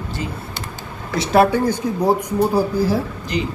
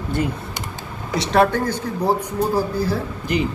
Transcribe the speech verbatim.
जी। Starting इसकी बहुत smooth होती है जी।